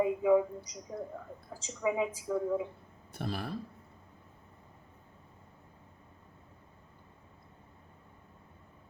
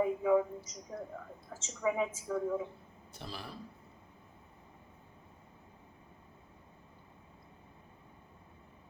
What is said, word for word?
gördüm çünkü açık ve net görüyorum. Tamam.